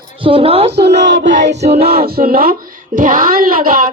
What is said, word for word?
सुनो सुनो भाई सुनो सुनो, ध्यान लगा